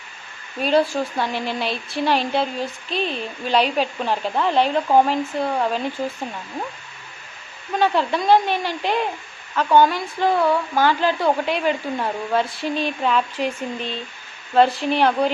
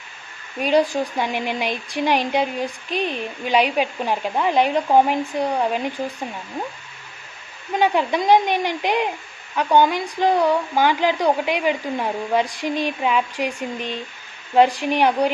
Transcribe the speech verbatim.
Videos చూస్తున్నాను. నేను నిన్న ఇచ్చిన ఇంటర్వ్యూస్కి లైవ్ పెట్టుకున్నారు కదా, లైవ్లో కామెంట్స్ అవన్నీ చూస్తున్నాను. ఇప్పుడు నాకు అర్థం కాదు ఏంటంటే ఆ కామెంట్స్లో మాట్లాడుతూ ఒకటే పెడుతున్నారు, వర్షిని ట్రాప్ చేసింది, వర్షిని అఘోరి